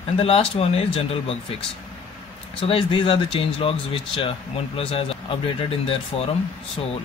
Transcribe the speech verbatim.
And the last one is general bug fix. So guys, these are the change logs which uh, OnePlus has updated in their forum. So